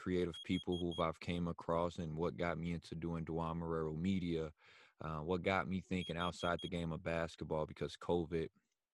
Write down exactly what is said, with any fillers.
creative people who I've came across and what got me into doing Dwan Marrero Media, uh, what got me thinking outside the game of basketball, because COVID